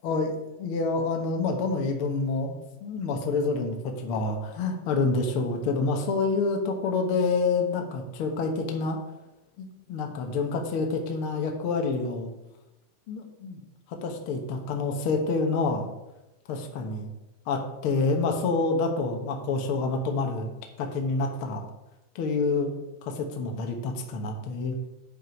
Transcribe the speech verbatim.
あ、いや、あの、まあ、どの言い分も、まあ、それぞれの立場あるんでしょうけど、まあ、そういうところで、なんか、仲介的な、なんか、潤滑油的な役割を果たしていた可能性というのは、確かにあって、まあ、そうだと、まあ、交渉がまとまるきっかけになったという仮説も成り立つかなという